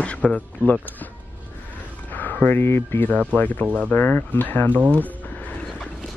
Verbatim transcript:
but it looks pretty beat up, like the leather on the handles.